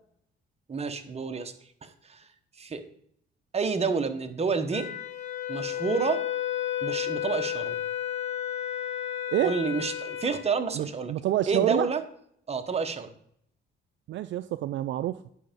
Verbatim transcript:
ماشي دوري يسأل. في أي دولة من الدول دي مشهورة بش... بطبق الشاورما؟ إيه؟ قول لي. مش في اختيارات بس مش هقول لك. بطبق الشاورما؟ إيه دولة؟ اه طبق الشاورما. ماشي يا اسطى، طب ما هي معروفة.